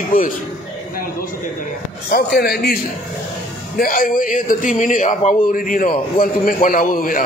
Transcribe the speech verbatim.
First. How can like this? Then I wait here thirty minutes, half hour already, no. You want to make one hour, wait.